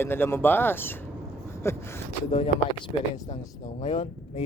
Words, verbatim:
na lumabas. Gusto daw niya ma-experience ng snow. Ngayon, may